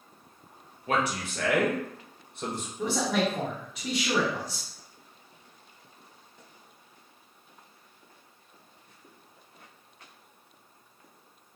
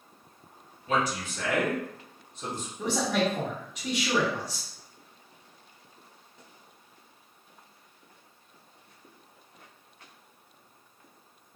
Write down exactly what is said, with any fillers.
What do you say? said the squirrel. It was at my corner. To be sure it was.